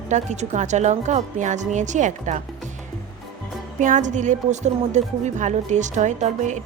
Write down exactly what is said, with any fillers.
একটা, কিছু কাঁচা লঙ্কা ও পেঁয়াজ নিয়েছি একটা। পেঁয়াজ দিলে পোস্তর মধ্যে খুবই ভালো টেস্ট হয়, তবে